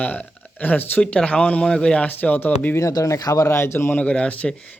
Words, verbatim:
Sweater হাওয়ান মনে করে আসছে, অথবা বিভিন্ন ধরনের খাবারের আয়োজন মনে করে আসছে।